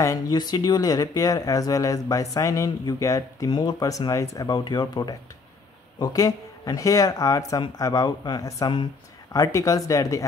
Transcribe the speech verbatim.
and you schedule a repair, as well as by sign in you get the more personalized about your product. Okay, and here are some about uh, some articles that the